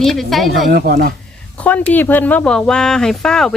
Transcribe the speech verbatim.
นี่ไปใส่เลยพอเนาะคนที่เพิ่นมาบอกว่าให้เฝ้า